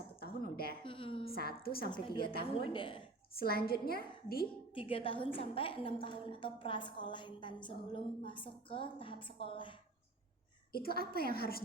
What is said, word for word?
satu tahun udah, mm-hmm. satu sampai tiga tahun, udah. Selanjutnya di tiga tahun sampai enam tahun atau prasekolah intan sebelum masuk ke tahap sekolah. Itu apa yang harus